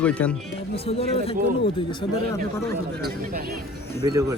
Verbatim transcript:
কইতেন আপনি সৌদি আরবে থাকেন হতে কি সৌদি আরবে আপনি কত বছর ধরে আছেন ভিডিও